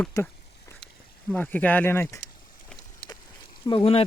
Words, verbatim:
फक्त बाकी काय आले नाहीत. बघू नाही